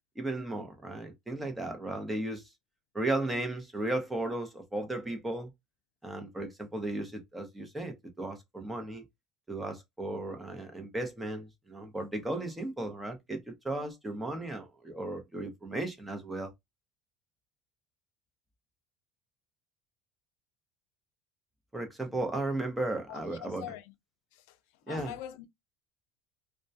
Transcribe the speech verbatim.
even more, right? Things like that, right? They use real names, real photos of other people, and for example, they use it as you say to, to ask for money, to ask for uh, investments, you know. But the goal is simple, right? Get your trust, your money, or, or your information as well. For example, I remember uh, Oh, yeah, about sorry. I, yeah, I was